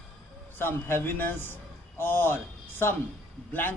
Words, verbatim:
some heaviness or some blank